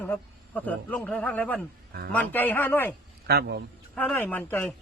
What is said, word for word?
ครับพอเถิดลงเธอทางไรบ้านมั่นใจห้าน้อยครับผมห้าน้อยมั่นใจ